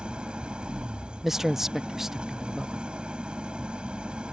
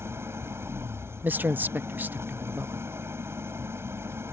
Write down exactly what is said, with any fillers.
Mister Inspector stepped over the boat.